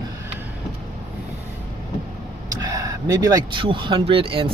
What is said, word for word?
maybe like two hundred